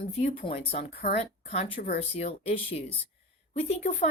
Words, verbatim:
viewpoints on current controversial issues. We think you'll find